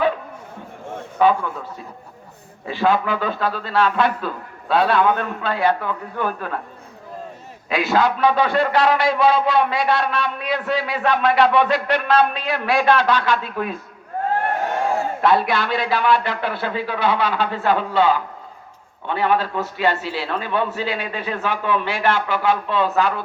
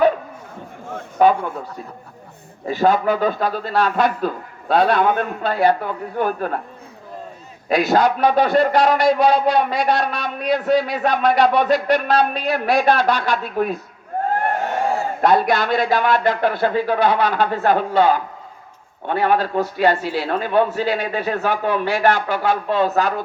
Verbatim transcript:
স্বপ্নদোষ ছিল। এই স্বপ্নদোষটা যদি না থাকতো তাহলে আমাদের মনে এত কিছু হইতো না। এই স্বপ্নদোষের কারণে বড় বড় মেগার নাম নিয়েছে, মেগা মেগা প্রজেক্টের নাম নিয়ে মেগা ডাকাতি করেছে। কালকে আমিরে জামাত ডক্টর শফিকুর রহমান হাফিজাহুল্লাহ উনি আমাদের কুষ্টিয়া ছিলেন, উনি বলছিলেন এই দেশে যত মেগা প্রকল্প চারু